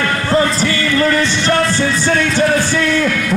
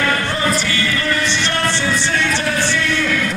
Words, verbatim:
from Team Lotus Johnson City, Tennessee.